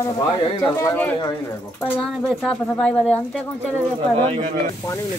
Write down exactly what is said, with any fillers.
चले गए प्रधान साफ सफाई वाले अंते कौन चले गए प्रधान।